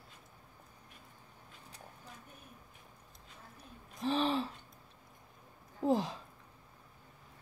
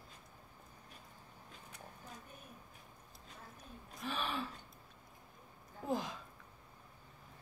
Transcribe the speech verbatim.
Wah.